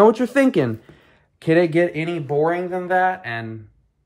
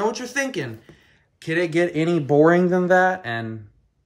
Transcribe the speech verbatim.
know what you're thinking. Could it get any boring than that? And